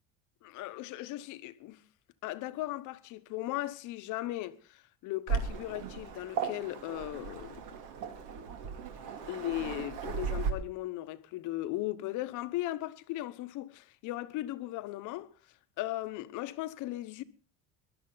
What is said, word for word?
Euh, Je, je suis euh, d'accord en partie. Pour moi, si jamais le cas figuratif dans lequel euh, les, tous les endroits du monde n'auraient plus de... Ou peut-être un pays en particulier, on s'en fout. Il y aurait plus de gouvernement. Euh, moi, je pense que les